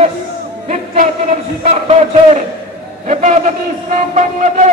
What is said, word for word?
নির্যাতনের শিকার হয়েছে। হেফাজতে ইসলাম বাংলাদেশ